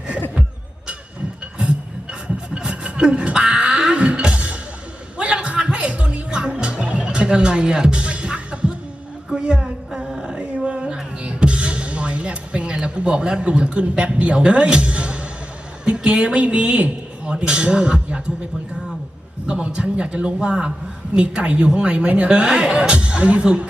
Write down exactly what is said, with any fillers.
ป๋าว่ารำคาญพระเอกตัวนี้ว่ะเป็นอะไรอ่ะไปชักตะพึ่งกูอยากตายว่ะนั่นไงหน่อยแล้วเป็นไงแล้วกูบอกแล้วดูดขึ้นแป๊บเดียวเฮ้ยลิเกไม่มีขอเดชเลยอย่าทุบไม่พ้นเก้าก็หม่อมฉันอยากจะรู้ว่ามีไก่อยู่ข้างในไหมเนี่ยเฮ้ยไม่ที่ซุ่ม